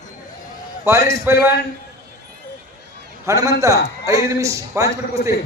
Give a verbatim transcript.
Paris पहलवान हनुमंता, ऐదు निमिष पांच minute कुस्ती।